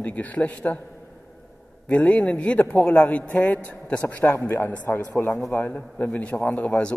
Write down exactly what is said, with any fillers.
die Geschlechter. Wir lehnen jede Polarität, deshalb sterben wir eines Tages vor Langeweile, wenn wir nicht auf andere Weise